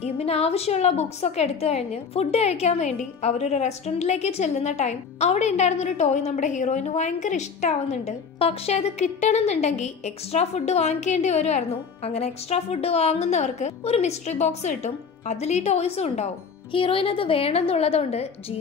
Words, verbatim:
ഇമിന് ആവശ്യമുള്ള ബുക്സ് ഒക്കെ എടുത്തു കഴിഞ്ഞ് ഫുഡ് കഴിക്കാൻ വേണ്ടി അവരൊരു റെസ്റ്റോറന്റിലേക്ക് ചെല്ലുന്ന ടൈം അവിടെ ഉണ്ടായിരുന്ന ഒരു ടോയ് നമ്മുടെ ഹീറോയിന് ഭയങ്കര ഇഷ്ടാവുന്നുണ്ട്. പക്ഷെ അത് കിട്ടണമെന്നുണ്ടെങ്കിൽ എക്സ്ട്രാ ഫുഡ് വാങ്ങിക്കേണ്ടി വരുമായിരുന്നു. അങ്ങനെ എക്സ്ട്രാ ഫുഡ് വാങ്ങുന്നവർക്ക് ഒരു മിസ്റ്ററി ബോക്സ് കിട്ടും, അതിൽ ഈ ടോയ്സും ഉണ്ടാവും. ഹീറോയിൻ അത് വേണമെന്നുള്ളതുകൊണ്ട്